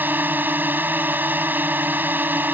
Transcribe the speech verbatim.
(no speech)